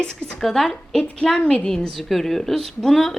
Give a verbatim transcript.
eskisi kadar etkilenmediğinizi görüyoruz. Bunu